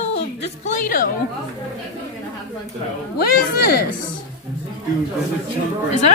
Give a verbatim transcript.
Oh, this Play-Doh. What is this? Is that